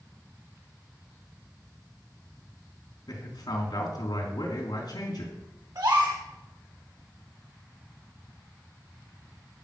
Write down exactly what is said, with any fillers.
They had found out the right way, why change it?